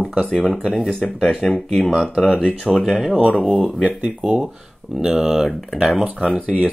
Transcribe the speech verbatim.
का सेवन करें जिससे पोटेशियम की मात्रा रिच हो जाए और वो व्यक्ति को डायमोस खाने से ये